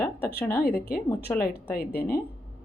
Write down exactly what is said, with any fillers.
ತಕ್ಷಣ ಇದಕ್ಕೆ ಮುಚ್ಚಳ ಇಡ್ತಾ ಇದ್ದೇನೆ.